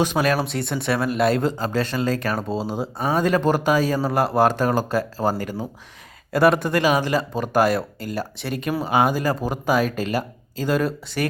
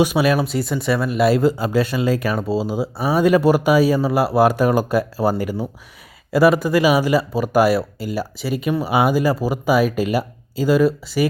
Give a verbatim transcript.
News Malayalam season seven live അപ്ഡേഷനിലേക്കാണ് പോകുന്നത്. ആദില പുറത്തായി എന്നുള്ള വാർത്തകളൊക്കെ വന്നിരുന്നു. യഥാർത്ഥത്തിൽ ആദില പുറത്തായോ? ഇല്ല, ശരിക്കും ആദില പുറത്തായിട്ടില്ല. ഇതൊരു സീ